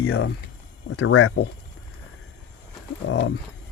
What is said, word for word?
the, uh, with the raffle. Um,